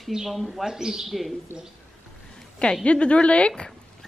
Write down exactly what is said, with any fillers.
Misschien van, wat is deze? Kijk, dit bedoel ik.